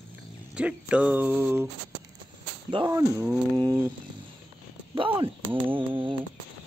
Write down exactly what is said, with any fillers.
Citto, Danu, Danu.